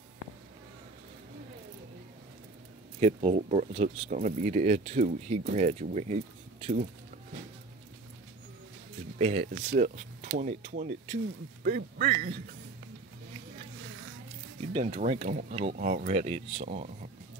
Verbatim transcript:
Hippo World is going to be there too. He graduated too. His bad self. twenty twenty-two, baby. You've been drinking a little already, so